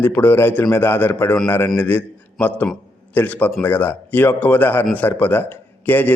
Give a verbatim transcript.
ఇప్పుడు రైతుల మీద ఆధారపడి ఉన్నారనేది మొత్తం తెలిసిపోతుంది కదా. ఈ ఒక్క ఉదాహరణ సరిపోదా? కేజీ